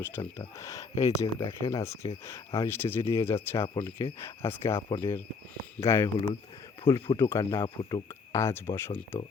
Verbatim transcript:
অনুষ্ঠানটা এই যে দেখেন আজকে স্টেজে নিয়ে যাচ্ছে আপনকে। আজকে আপনের গায়ে হলুদ, ফুল ফুটুক আর না ফুটুক আজ বসন্ত।